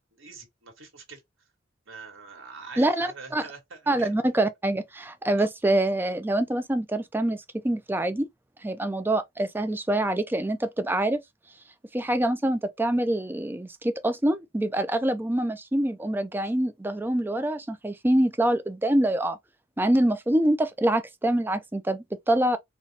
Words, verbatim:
ايزي ما فيش مشكله. ما لا عادي. لا فعلا معاك ولا حاجة. آه، بس آه، لو انت مثلا بتعرف تعمل سكيتنج في العادي هيبقى الموضوع آه، سهل شوية عليك، لان انت بتبقى عارف في حاجة. مثلا انت بتعمل سكيت اصلا بيبقى الاغلب هم ماشيين بيبقوا مرجعين ظهرهم لورا عشان خايفين يطلعوا لقدام لا يقعوا، مع ان المفروض ان انت في العكس تعمل العكس، انت بتطلع